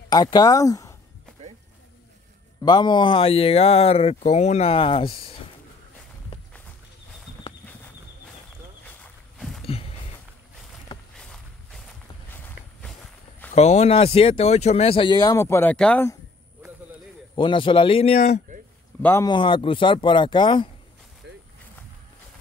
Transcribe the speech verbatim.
Acá vamos a llegar con unas con unas siete, ocho mesas llegamos por acá. Una sola línea. Una sola línea. Okay. Vamos a cruzar por acá.